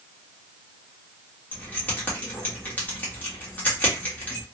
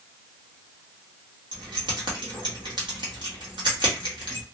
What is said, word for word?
(no speech)